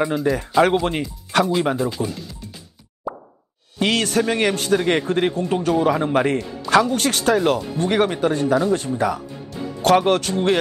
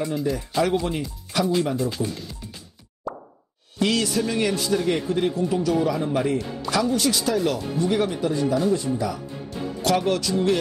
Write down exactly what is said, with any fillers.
알았는데 알고 보니 한국이 만들었군. 이 세 명의 엠씨들에게 그들이 공통적으로 하는 말이 한국식 스타일로 무게감이 떨어진다는 것입니다. 과거 중국의